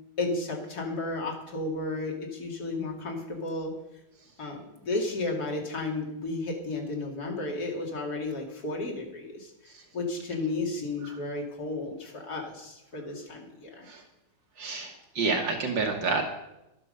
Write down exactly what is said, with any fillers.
in September, October, it's usually more comfortable. Um, this year, by the time we hit the end of November, it was already like forty degrees, which to me seems very cold for us for this time of year. Yeah, I can bet on that.